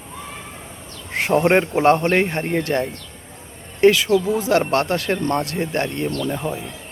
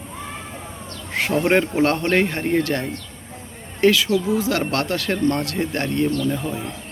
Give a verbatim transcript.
শহরের কোলাহলেই হারিয়ে যায় এই সবুজ আর বাতাসের মাঝে দাঁড়িয়ে মনে হয়